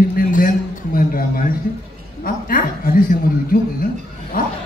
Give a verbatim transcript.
Nilden main drama sih. Hah? Ada yang mau diujuk ya? Hah?